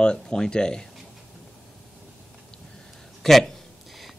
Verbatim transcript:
at point A. Okay,